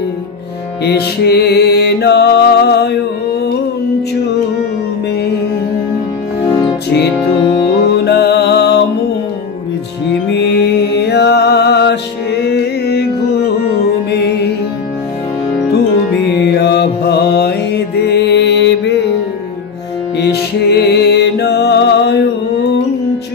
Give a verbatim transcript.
এসে নয়ন চুমে চেতনা মোর ঝিমিয়ে আসে ঘুমে তুমি অভয় দেবে এসে নয়ন